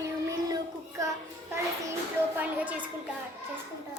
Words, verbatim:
కుక్క కలిసి ఇంట్లో పండుగ చేసుకుంటారు చేసుకుంటారు